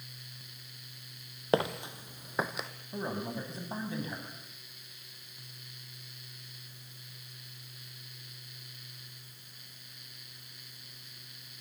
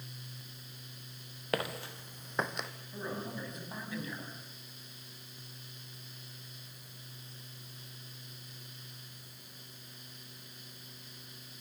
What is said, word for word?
Her own mother has abandoned her.